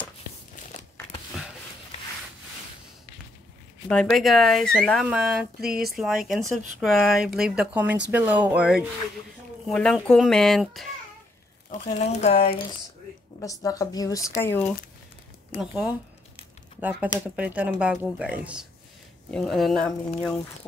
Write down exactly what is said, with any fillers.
Bye bye guys. Salamat. Please like and subscribe. Leave the comments below or walang comment. Okay lang guys. Basta naka-views kayo. Nako. Dapat ito palitan ng bago guys. Yung ano namin, yung